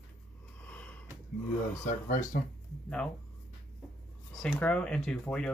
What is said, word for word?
You uh, sacrificed him? No. Synchro into Void